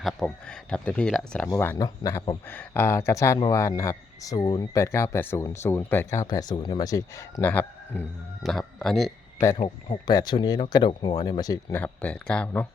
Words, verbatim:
ครับผมดับเต็มที่ละสำหรับเมื่อวานเนาะนะครับผมกระชากเมื่อวานนะครับศูนย์ แปด เก้า แปด ศูนย์ ศูนย์ แปด เก้า แปด ศูนย์เนี่ยมาชิกนะครับอืมนะครับอันนี้แปด หก หก แปดชุดนี้เนาะกระดกหัวเนี่ยมาชิกนะครับแปด เก้าเนาะ